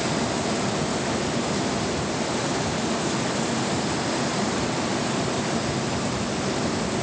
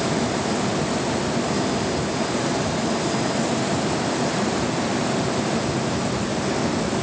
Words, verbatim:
(no speech)